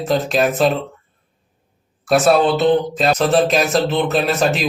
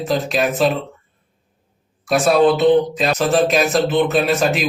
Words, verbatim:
तर कॅन्सर कसा होतो, त्या सदर कॅन्सर दूर करण्यासाठी